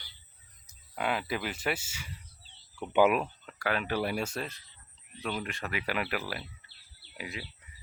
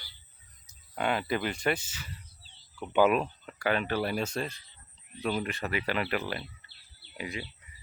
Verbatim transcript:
হ্যাঁ, table size খুব ভালো। কারেন্টের লাইন আছে, জমিটার সাথে কারেন্টের লাইন। এই যে